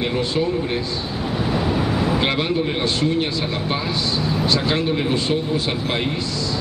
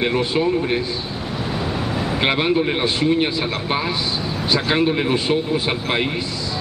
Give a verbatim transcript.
de los hombres, clavándole las uñas a la paz, sacándole los ojos al país.